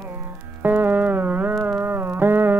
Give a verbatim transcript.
(no speech)